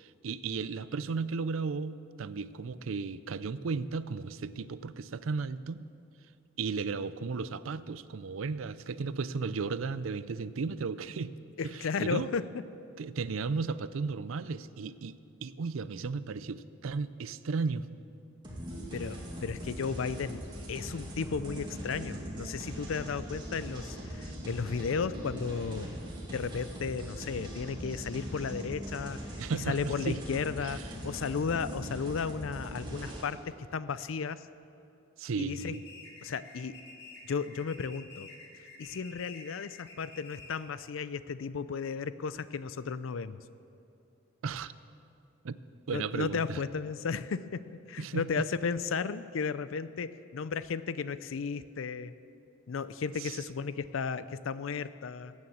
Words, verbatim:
Y, y el- la persona que lo grabó también como que cayó en cuenta, como este tipo, porque está tan alto, y le grabó como los zapatos, como, venga, es que tiene puesto unos Jordan de veinte centímetros, ¿o qué? Y Claro. no, te- tenía unos zapatos normales, y, y, y, uy, a mí eso me pareció tan extraño. Pero, pero es que Joe Biden es un tipo muy extraño. No sé si tú te has dado cuenta en los, en los videos cuando de repente, no sé, tiene que salir por la derecha y sale por la Sí, izquierda, o saluda, o saluda una, algunas partes que están vacías y dicen, sí, o sea, y yo, yo me pregunto, ¿y si en realidad esas partes no están vacías y este tipo puede ver cosas que nosotros no vemos? ¿No, buena no te has pregunta. puesto a pensar? ¿No te hace pensar que de repente nombra gente que no existe? No, gente que se supone que está, que está muerta.